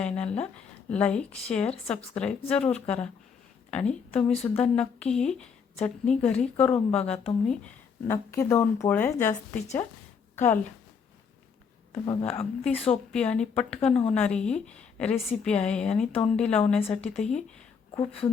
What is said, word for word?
चॅनलला like share subscribe जरूर करा आणि तुम्हीसुद्धा नक्की ही चटणी घरी करून बघा. तुम्ही नक्की दोन पोळ्या जास्तीच्या खाल. तर बघा अगदी सोपी आणि पटकन होणारी ही रेसिपी आहे आणि तोंडी लावण्यासाठी तर ही खूप सुंदर